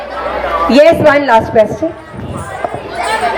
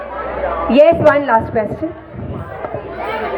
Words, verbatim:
Yes, one last question.